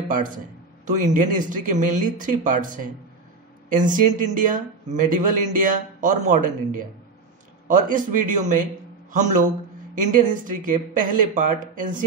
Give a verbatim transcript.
Parts हैं, तो Indian history के मेनली थ्री पार्ट्स हैं, एंशिएंट इंडिया, मेडिवल इंडिया और मॉडर्न इंडिया। और इस वीडियो में हम लोग इंडियन हिस्ट्री के पहले पार्ट एंशिएंट